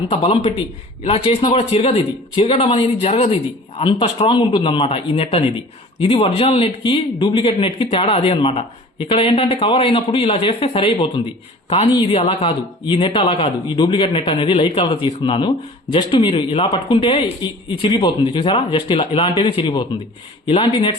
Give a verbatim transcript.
అంత బలం పెట్టి ఇలా చేసినా కూడా చిరగదు, ఇది చిరగడం అనేది జరగదు, ఇది అంత స్ట్రాంగ్ ఉంటుంది అనమాట ఈ నెట్ అనేది. ఇది ఒరిజినల్ నెట్కి డూప్లికేట్ నెట్కి తేడా అదే అనమాట. ఇక్కడ ఏంటంటే కవర్ అయినప్పుడు ఇలా చేస్తే సరైపోతుంది, కానీ ఇది అలా కాదు, ఈ నెట్ అలా కాదు. ఈ డూప్లికేట్ నెట్ అనేది లైట్ కలర్ తీసుకున్నాను. జస్ట్ మీరు ఇలా పట్టుకుంటే ఈ చిరిగిపోతుంది, చూసారా? జస్ట్ ఇలా ఇలా అంటేనే చిరిగిపోతుంది. ఇలాంటి నెట్స్